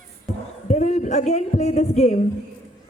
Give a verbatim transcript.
They will again play this game.